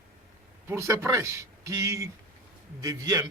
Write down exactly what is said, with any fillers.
pour ces prêches qui deviennent